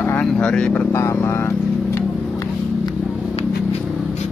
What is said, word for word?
Hari pertama